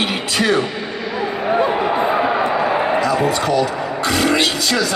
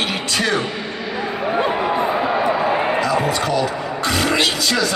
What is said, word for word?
eighty-two. Album's called Creatures